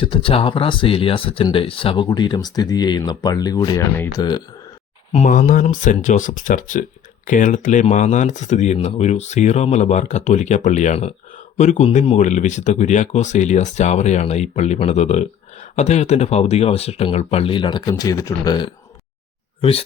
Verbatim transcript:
വിശുദ്ധ ചാവറാസ് ഏലിയാസച്ചൻ്റെ ശവകുടീരം സ്ഥിതി ചെയ്യുന്ന പള്ളി കൂടിയാണ് ഇത്. മാന്നാനം സെൻറ്റ് ജോസഫ് ചർച്ച് കേരളത്തിലെ മാന്നാനത്ത് സ്ഥിതി ചെയ്യുന്ന ഒരു സീറോ മലബാർ കത്തോലിക്ക പള്ളിയാണ്. ഒരു കുന്നിൻ മുകളിൽ വിശുദ്ധ കുര്യാക്കോസ് ഏലിയാസ് ചാവറയാണ് ഈ പള്ളി പണിതത്. അദ്ദേഹത്തിൻ്റെ ഭൗതികാവശിഷ്ടങ്ങൾ പള്ളിയിൽ അടക്കം ചെയ്തിട്ടുണ്ട്. വിശുദ്ധ